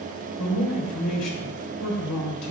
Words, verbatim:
For more information or to volunteer,